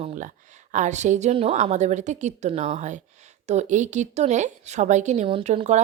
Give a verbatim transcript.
বাংলা, আর সেই জন্য আমাদের বাড়িতে কীর্তন নেওয়া হয়। তো এই কীর্তনে সবাইকে নিমন্ত্রণ করা